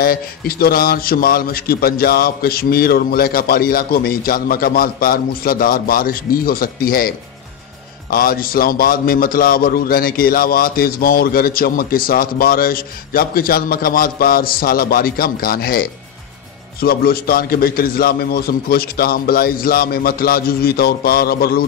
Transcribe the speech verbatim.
इस दौरान शुमाल मशरक़ी पंजाब, कश्मीर और मुल्का पहाड़ी इलाकों में चंद मकामात पर मूसलाधार बारिश भी हो सकती है। आज इस्लामाबाद में मतला बरूद रहने के अलावा तेज हवाओं और गरज चमक के साथ बारिश, जबकि चंद मकामात पर सालाबारी का इम्कान है। सुबह बलूचिस्तान के बेशतर जिला में मौसम खुश्क, तहम बलाई जिला में मतला जुज़वी तौर पर अबरलूद